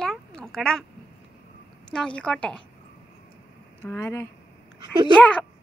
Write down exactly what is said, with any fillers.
നോക്കണം. നോക്കിക്കോട്ടെ. ആരെ?